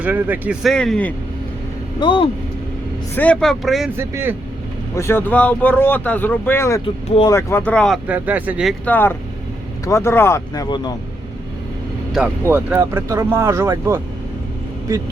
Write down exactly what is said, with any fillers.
Вже не такі сильні. Ну, сипе, в принципі, ось два оборота зробили, тут поле квадратне, десять гектар, квадратне воно. Так, о, треба притормажувати, бо під